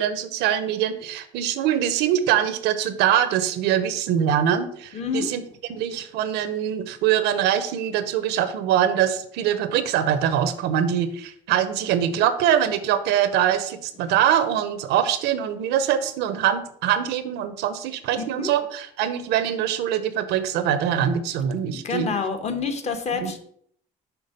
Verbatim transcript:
den sozialen Medien. Die Schulen, die sind gar nicht dazu da, dass wir Wissen lernen. Mhm. Die sind eigentlich von den früheren Reichen dazu geschaffen worden, dass viele Fabriksarbeiter rauskommen. Die halten sich an die Glocke. Wenn die Glocke da ist, sitzt man da und aufstehen und niedersetzen und Hand, Hand heben und sonst nicht sprechen mhm. und so. Eigentlich werden in der Schule die Fabriksarbeiter herangezogen. Nicht genau. Die. Und nicht das Selbst